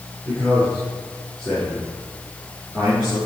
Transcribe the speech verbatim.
Because, said he, I am so